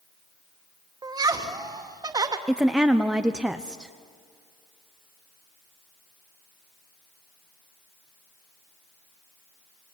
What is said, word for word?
It's an animal I detest.